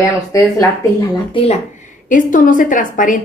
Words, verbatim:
Vean ustedes la tela, la tela. Esto no se transparenta.